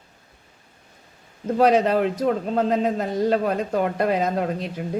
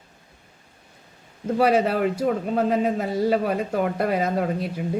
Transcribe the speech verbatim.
ഇതുപോലെ അതാ ഒഴിച്ചു കൊടുക്കുമ്പോൾ തന്നെ നല്ലപോലെ തോട്ട വരാൻ തുടങ്ങിയിട്ടുണ്ട്.